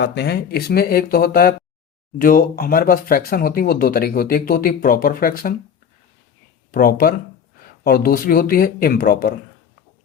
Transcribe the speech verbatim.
आते हैं। इसमें एक तो होता है जो हमारे पास फ्रैक्शन होती है वो दो तरीके होती है, एक तो होती है प्रॉपर फ्रैक्शन प्रॉपर और दूसरी होती है इम्प्रॉपर।